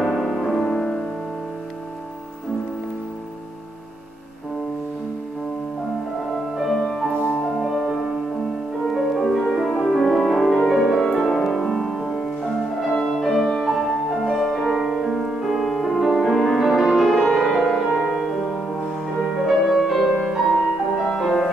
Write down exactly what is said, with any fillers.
(no speech)